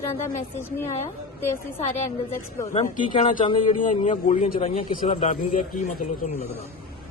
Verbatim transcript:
तरह का मैसेज नहीं आया तो असीं सारे एंगल्स एक्सप्लोर। मैम की कहना चाहते ਜਿਹੜੀਆਂ ਇੰਨੀਆਂ ਗੋਲੀਆਂ ਚਲਾਈਆਂ ਕਿਸੇ ਦਾ ਡਰ ਨਹੀਂ ਰਿਹਾ, ਕੀ ਮਤਲਬ ਤੁਹਾਨੂੰ ਲੱਗਦਾ?